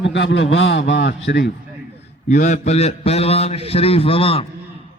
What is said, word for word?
मुकाबलो वाह वाह शरीफ। यह पहलवान शरीफ अवान।